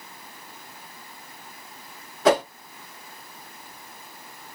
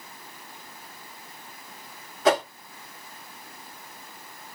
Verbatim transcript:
(no speech)